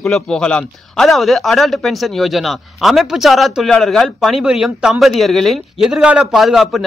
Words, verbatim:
குள்ள போகலாம். அதாவது அடல்ட் பென்ஷன் யோஜனா அமைப்பு சாரா தொழிலாளர்கள் பணிபுரியும் தம்பதியர்களின் எதிர்கால பாதுகாப்பு